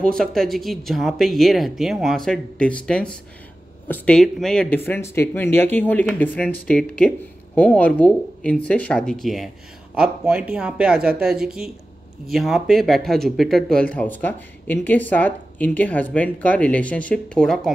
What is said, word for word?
हो सकता है जी कि जहाँ पे ये रहती हैं वहाँ से डिस्टेंस स्टेट में या डिफरेंट स्टेट में इंडिया की हो, लेकिन डिफरेंट स्टेट के हों और वो इनसे शादी किए हैं। अब पॉइंट यहाँ पे आ जाता है जी कि यहाँ पे बैठा जुपिटर ट्वेल्थ हाउस का, इनके साथ इनके हस्बैंड का रिलेशनशिप थोड़ा